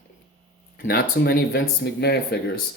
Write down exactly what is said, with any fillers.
Not too many Vince McMahon figures.